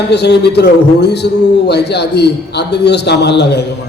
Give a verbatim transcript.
आमचे सगळे मित्र होळी सुरू व्हायच्या आधी आठ दिवस कामाला लागायचो.